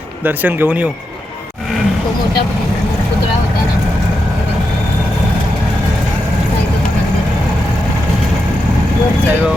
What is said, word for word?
दर्शन घेऊन येऊ. तो मोठा पुतळा होता ना. साईबाबा